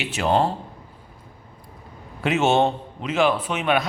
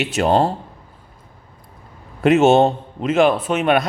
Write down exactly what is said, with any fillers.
있죠. 그리고 우리가 소위 말하는